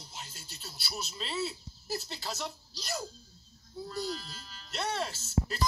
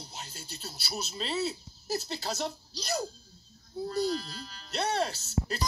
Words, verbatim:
Why they didn't choose me? It's because of you. Me? Yes, it's